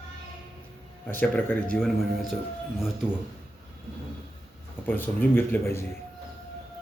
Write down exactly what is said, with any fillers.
अशा प्रकारे जीवन विम्याचं महत्त्व आपण समजून घेतलं पाहिजे.